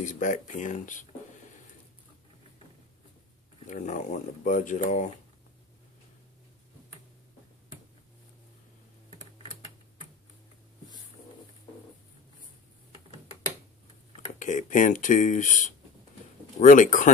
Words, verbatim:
These back pins, they're not wanting to budge at all. Okay, pin two's really cramped.